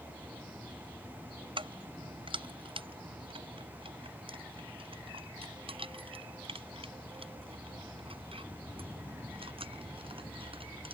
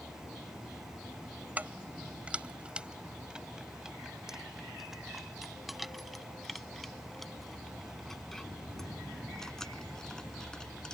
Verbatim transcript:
(no speech)